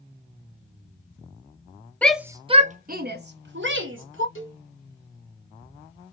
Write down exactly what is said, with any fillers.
Mister Penis, please pull